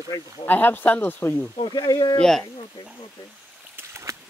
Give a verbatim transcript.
I have sandals for you. Okay, yeah, yeah. Okay, okay, okay.